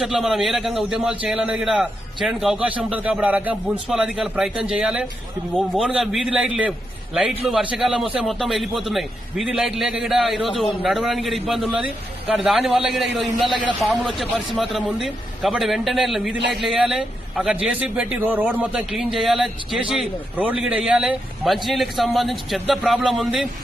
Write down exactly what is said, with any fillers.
ఇట్లా మనం ఏ రకంగా ఉద్యమాలు చేయాలనేది కూడా చేయడానికి అవకాశం ఉంటుంది. కాబట్టి ఆ రకంగా మున్సిపల్ అధికారులు ప్రయత్నం చేయాలి. ఓన్ గా వీధి లైట్లు లేవు, లైట్లు వర్షాకాలం వస్తే మొత్తం వెళ్లిపోతున్నాయి. వీధి లైట్ లేక కూడా ఈ రోజు నడవడానికి కూడా ఇబ్బంది ఉన్నది. కాబట్టి దాని వల్ల కూడా ఈ రోజు ఇళ్లలో కూడా పాములు వచ్చే పరిస్థితి మాత్రం ఉంది. కాబట్టి వెంటనే వీధి లైట్లు వేయాలి, అక్కడ జేసీబీ పెట్టి రోడ్ మొత్తం క్లీన్ చేయాలి, చేసి రోడ్లు కూడా వేయాలి. మంచినీళ్ళకి సంబంధించి పెద్ద ప్రాబ్లం ఉంది.